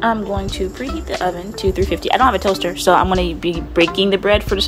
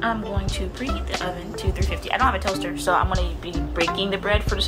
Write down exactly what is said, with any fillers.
I'm going to preheat the oven to three fifty. I don't have a toaster, so I'm going to be baking the bread for the